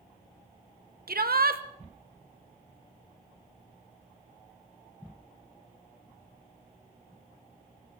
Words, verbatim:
Get off!